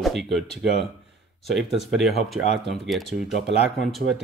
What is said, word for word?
will be good to go. So if this video helped you out, don't forget to drop a like onto it.